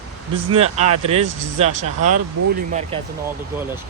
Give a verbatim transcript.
Bizni adres Jizzax shahar bowling markazini oldiga joylashgan.